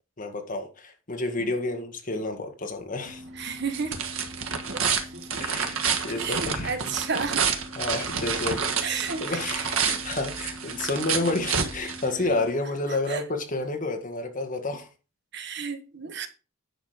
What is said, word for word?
मैं बताऊँ, मुझे वीडियो गेम्स खेलना बहुत पसंद है। ये तो अच्छा। हाँ, जैसे हाँ, सुनने में बड़ी हँसी आ रही है, मुझे लग रहा है कुछ कहने को है तुम्हारे पास, बताओ।